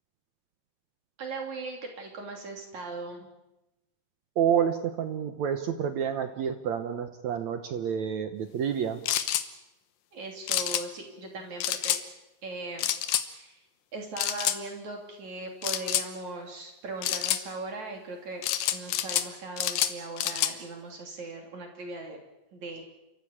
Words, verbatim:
Hola Will, ¿qué tal? ¿Cómo has estado? Hola Stephanie, pues súper bien aquí esperando nuestra noche de, de trivia. Eso, sí, yo también porque eh, estaba viendo que podríamos preguntarnos ahora y creo que nos habíamos quedado en que ahora íbamos a hacer una trivia de, de